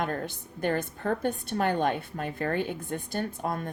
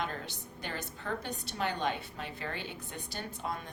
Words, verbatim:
matters. There is purpose to my life. My very existence on this